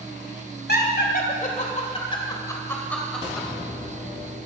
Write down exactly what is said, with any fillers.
(no speech)